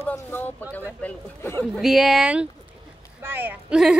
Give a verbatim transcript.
No, porque me peludo. Bien. Vaya.